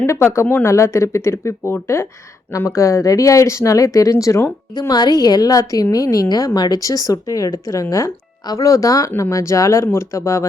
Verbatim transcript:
ரெண்டு பக்கமும் நல்லா திருப்பி திருப்பி போட்டு நமக்கு ரெடி ஆயிடுச்சுனாலே தெரிஞ்சிரும். இது மாதிரி எல்லாத்தையுமே நீங்கள் மடித்து சுட்டு எடுத்துருங்க. அவ்வளோதான், நம்ம ஜாலர் முர்த்தபா